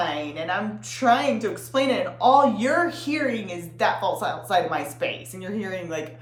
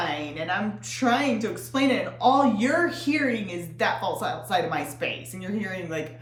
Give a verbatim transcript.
and I'm trying to explain it, and all you're hearing is that falls outside of my space, and you're hearing like